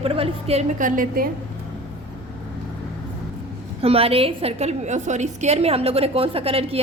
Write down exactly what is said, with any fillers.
ऊपर वाले स्क्वायर में कर लेते हैं। हमारे सर्कल सॉरी स्क्वायर में हम लोगों ने कौन सा कलर किया?